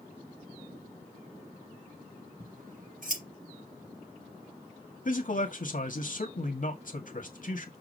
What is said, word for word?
Physical exercise is certainly not such restitution.